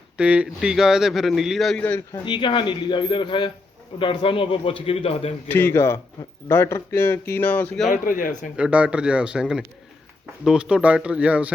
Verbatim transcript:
ਤੇ ਟੀਕਾ ਇਹਦੇ ਫਿਰ ਨੀਲੀ ਰਾਵੀ ਦਾ ਲਿਖਿਆ? ਟੀਕਾ ਹਾਂ ਨੀਲੀ ਰਾਵੀ ਦਾ ਲਿਖਾਇਆ। ਉਹ ਡਾਕਟਰ ਸਾਹਿਬ ਨੂੰ ਆਪਾਂ ਪੁੱਛ ਕੇ ਵੀ ਦੱਸ ਦਿਆਂਗੇ। ਠੀਕ ਆ। ਡਾਕਟਰ ਕੀ ਨਾਮ ਸੀਗਾ? ਡਾਕਟਰ ਜੈਵ ਸਿੰਘ। ਡਾਕਟਰ ਜੈਵ ਸਿੰਘ ਨੇ ਦੋਸਤੋ, ਡਾਕਟਰ ਜੈਵ ਸਿੰਘ